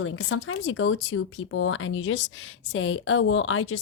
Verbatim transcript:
because sometimes you go to people and you just say, oh, well, I just